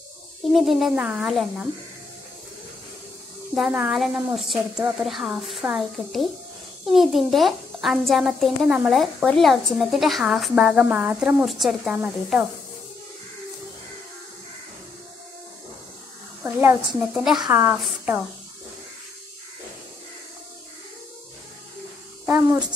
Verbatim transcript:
ഇനി ഇതിൻ്റെ നാലെണ്ണം ഇതാ നാലെണ്ണം മുറിച്ചെടുത്തു. അപ്പോൾ ഒരു ഹാഫ് ആയി കിട്ടി. ഇനി ഇതിൻ്റെ അഞ്ചാമത്തേൻ്റെ നമ്മൾ ഒരു ലവ് ചിഹ്നത്തിൻ്റെ ഹാഫ് ഭാഗം മാത്രം മുറിച്ചെടുത്താൽ മതി കേട്ടോ. ഒരു ലവ് ചിഹ്നത്തിൻ്റെ ഹാഫ് കേട്ടോ. മുറിച്ച്